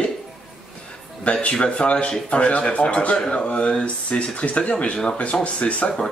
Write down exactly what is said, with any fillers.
bah tu vas te faire lâcher. Enfin, ouais, en tout cas, euh, c'est triste à dire, mais j'ai l'impression que c'est ça quoi.